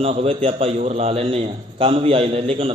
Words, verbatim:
ਨਾ ਹੋਵੇ ਤੇ ਆਪਾਂ ਜ਼ੋਰ ਲਾ ਲੈਂਦੇ ਆ, ਕੰਮ ਵੀ ਆ ਜਾਂਦਾ ਲੇਕਿਨ